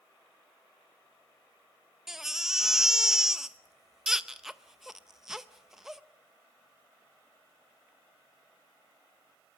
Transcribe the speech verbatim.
(no speech)